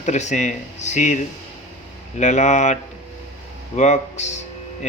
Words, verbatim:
से सिर, ललाट, वक्ष